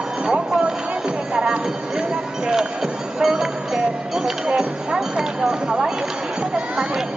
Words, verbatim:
高校にねん生から中学生、小学生、そしてさんさいの可愛い小さたちまで